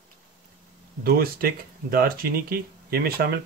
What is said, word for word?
दो स्टिक दालचीनी की ये मैं शामिल